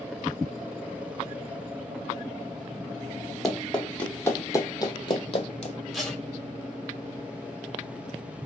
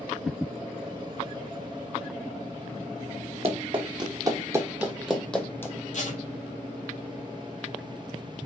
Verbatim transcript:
(no speech)